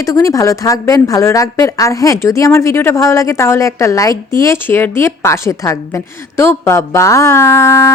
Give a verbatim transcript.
এতক্ষণই ভালো থাকবেন, ভালো রাখবেন। আর হ্যাঁ, যদি আমার ভিডিওটা ভালো লাগে তাহলে একটা লাইক দিয়ে শেয়ার দিয়ে পাশে থাকবেন। তো বাবা।